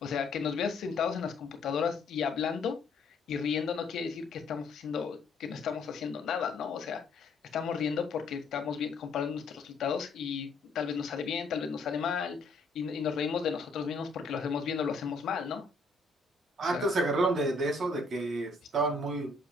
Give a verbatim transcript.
O sea, que nos veas sentados en las computadoras y hablando y riendo no quiere decir que estamos haciendo, que no estamos haciendo nada, ¿no? O sea, estamos riendo porque estamos bien, comparando nuestros resultados y tal vez nos sale bien, tal vez nos sale mal, y, y nos reímos de nosotros mismos porque lo hacemos bien o lo hacemos mal, ¿no? O Ah, sea, entonces se agarraron de, de eso, de que estaban muy